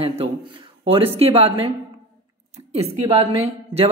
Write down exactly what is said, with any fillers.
हैं तो। और इसके बाद में इसके बाद में जब